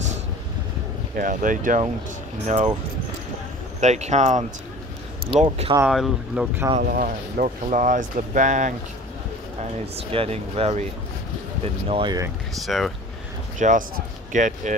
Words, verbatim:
Yeah, they don't know. They can't local, localize, localize the bank, and it's getting very annoying. So just get it.